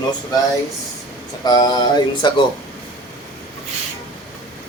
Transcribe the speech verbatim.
nose rice, saka yung sago.